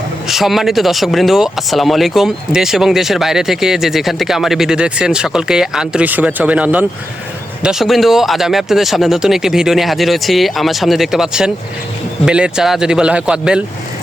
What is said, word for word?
সম্মানিত দর্শকবৃন্দ, আসসালামু আলাইকুম। দেশ এবং দেশের বাইরে থেকে যে যেখান থেকে আমার ভিডিও দেখছেন সকলকে আন্তরিক শুভেচ্ছা অভিনন্দন। দর্শকবৃন্দ, আজ আমি আপনাদের সামনে নতুন একটি ভিডিও নিয়ে হাজির হয়েছি। আমার সামনে দেখতে পাচ্ছেন বেলের চারা, যদি বলা হয় কদবেল।